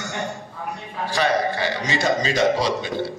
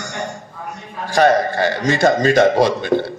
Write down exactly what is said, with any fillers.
खाया खाया मीठा मीठा बहुत मीठा।